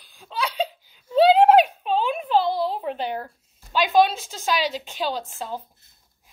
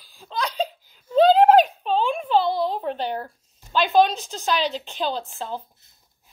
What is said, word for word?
Why, why did my phone fall over there? My phone just decided to kill itself.